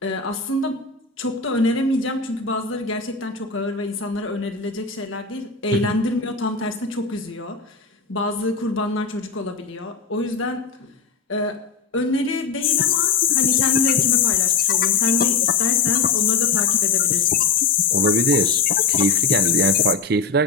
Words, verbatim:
Ee, aslında çok da öneremeyeceğim çünkü bazıları gerçekten çok ağır ve insanlara önerilecek şeyler değil. Hı hı. Eğlendirmiyor, tam tersine çok üzüyor. Bazı kurbanlar çocuk olabiliyor. O yüzden e, öneri değil ama hani kendi zevkimi paylaşmış olayım. Sen de istersen onları da takip edebilirsin. Olabilir. Keyifli geldi. Yani fa- keyifli